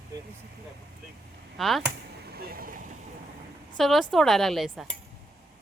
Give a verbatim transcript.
हा सगळंच तोडायला लागलाय सा